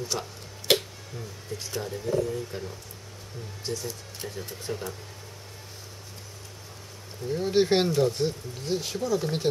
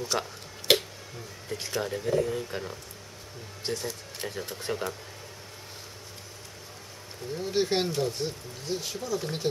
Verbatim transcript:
なんか、うん、できたレベルよん以下の、うん、重戦士たちの特徴感。デュオディフェンダーずずしばらく見て